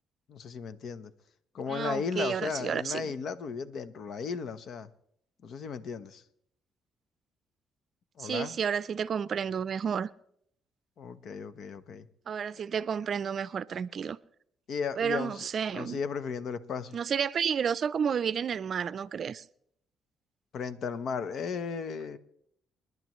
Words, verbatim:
No sé si me entiendes. Como en Ah, la ok, isla, o ahora sí, sea, ahora en la sí. isla tú vives dentro de la isla, o sea, no sé si me entiendes. Sí, sí, Hola. ahora sí te comprendo mejor. Ok, ok, ok. Ahora sí te comprendo mejor, tranquilo. Y, a- y Pero aún, no si- sé, aún sigue prefiriendo el espacio. no sería peligroso como vivir en el mar, ¿no crees? Frente al mar. Eh,